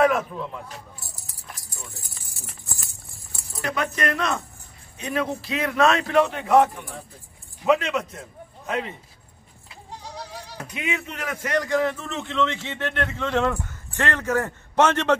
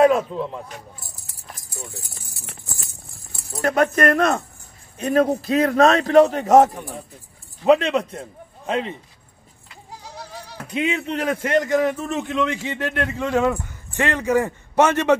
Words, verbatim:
हुआ माशाल्लाह। छोटे बच्चे है ना, इन्हें को खीर ना ही पिलाओ तो घा खाना। बड़े बच्चे है भी खीर तू जले सेल करें, दो दो किलो भी खीर डेढ़ डेढ़ किलो सेल करें। पांच